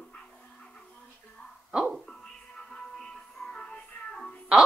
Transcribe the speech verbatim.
Oh.